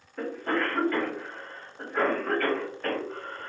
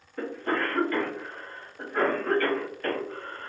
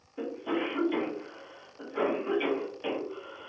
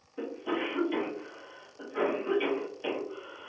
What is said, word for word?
(no speech)